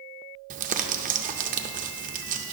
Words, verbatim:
(no speech)